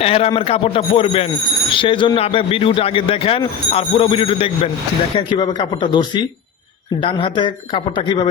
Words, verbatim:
এহরামের কাপড়টা পরবেন, সেই জন্য আপনি ভিডিওটা আগে দেখেন আর পুরো ভিডিওটা দেখবেন। দেখেন কিভাবে কাপড়টা ধরছি, ডান হাতে কাপড়টা কিভাবে